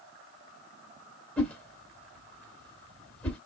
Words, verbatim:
(no speech)